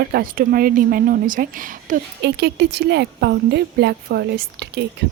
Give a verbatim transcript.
কাস্টমারের ডিমান্ড অনুযায়ী। তো এই কেকটি ছিল এক পাউন্ডের ব্ল্যাক ফরেস্ট কেক।